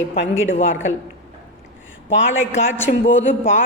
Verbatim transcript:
பங்கிடுவார்கள். பாலை காய்ச்சும் போது பால்